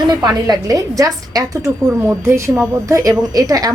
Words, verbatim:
এখানে পানি লাগলে জাস্ট এতটুকুর মধ্যেই সীমাবদ্ধ এবং এটা